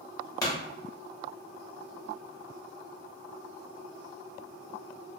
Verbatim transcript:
(no speech)